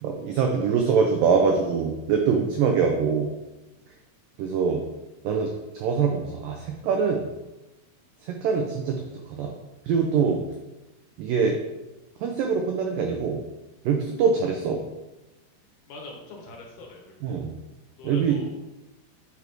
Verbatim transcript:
막 이상하게 눌렀어가지고 나와가지고 냅다 음침하게 하고. 그래서 나는 저 사람 보면서 아 색깔은 색깔은 진짜 독특하다. 그리고 또 이게 컨셉으로 끝나는 게 아니고 랩도 또 잘했어. 맞아, 엄청 잘했어 랩을. 응. 노래도 랩이